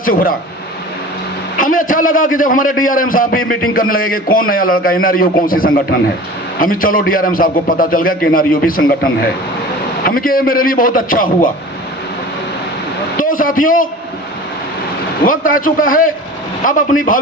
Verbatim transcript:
से हो रहा। हमें अच्छा लगा कि जब हमारे डीआरएम साहब भी मीटिंग करने लगे कि कौन नया लड़का, एनआरईओ कौन सी संगठन है। हमें चलो डीआरएम साहब को पता चल गया कि एनआरईओ भी संगठन है। हमें कि मेरे लिए बहुत अच्छा हुआ। तो साथियों, वक्त आ चुका है अब अपनी